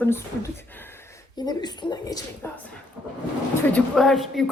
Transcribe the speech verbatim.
Süpürdük. Yine bir üstünden geçmek lazım. Çocuklar